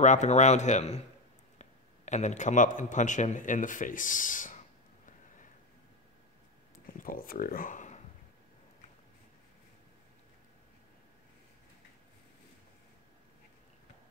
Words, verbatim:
wrapping around him, and then come up and punch him in the face. And pull through.